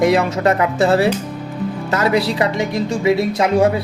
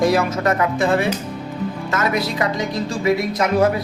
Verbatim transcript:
এই অংশটা কাটতে হবে, তার বেশি কাটলে কিন্তু ব্লিডিং চালু হবে।